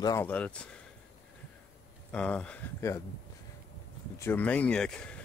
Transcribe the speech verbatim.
Now that it's uh, yeah, Germaniac